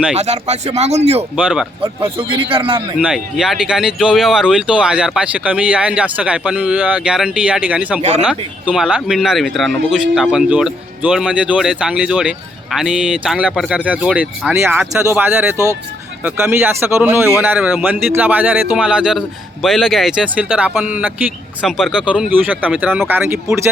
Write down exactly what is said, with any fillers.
नाही, हजार पाचशे मागून घेऊ बरोबर, पण फसवेगिरी करणार नाही. नाही, या ठिकाणी जो व्यवहार होईल तो हजार पाचशे कमी आणि जास्त काय पण गॅरंटी या ठिकाणी संपूर्ण तुम्हाला मिळणार आहे. मित्रांनो बघू शकता आपण जोड जोड म्हणजे जोड आहे, चांगली जोड आहे आणि चांगल्या प्रकारच्या जोड आहेत. आणि आजचा जो बाजार आहे तो कमी जास्त करून होणार आहे, मंदीतला बाजार आहे. तुम्हाला जर बैल घ्यायचे असतील तर आपण नक्की संपर्क करून घेऊ शकता मित्रांनो, कारण की पुढच्या